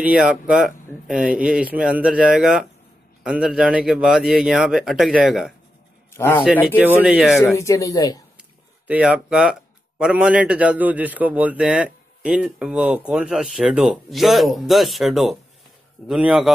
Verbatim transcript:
ये आपका ये इसमें अंदर जाएगा, अंदर जाने के बाद ये यहाँ पे अटक जाएगा, इससे नीचे वो नहीं जाएगा, नीचे नहीं जाए। तो ये आपका परमानेंट जादू जिसको बोलते हैं इन वो कौन सा शेडो, द शेडो दुनिया का